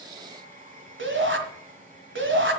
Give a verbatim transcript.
(no speech)